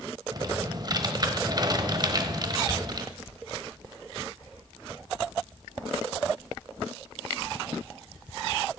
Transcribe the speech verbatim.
(no speech)